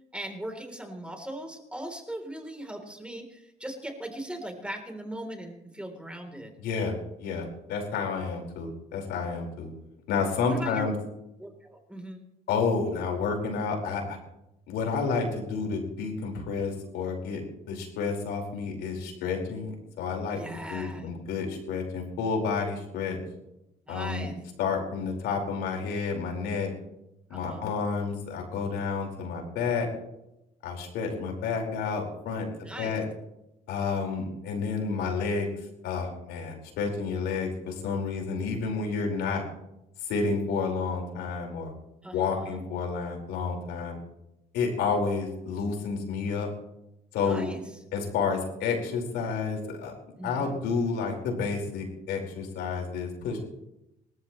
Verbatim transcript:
and working some muscles also really helps me just get, like you said, like back in the moment and feel grounded. Yeah, yeah, that's how I am too. That's how I am too. Now What about your sometimes workout? Mhm. oh, now working out, I I what I like to do to decompress or get the stress off me is stretching. So I like to do Yes. some good stretching, full body stretch. Um, Nice. start from the top of my head, my neck, my Uh-huh. arms. I go down to my back. I'll stretch my back out front to back. Nice. Um, and then my legs, oh man, stretching your legs for some reason, even when you're not sitting for a long time or Uh-huh. walking for a long, long time, it always loosens me up. So Nice. as far as exercise, uh, I'll Mhm. do like the basic exercises, push